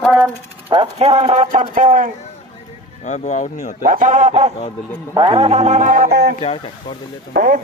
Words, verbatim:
अब आउट नहीं होता, कर दिले तो चार छक्का कर दिले तो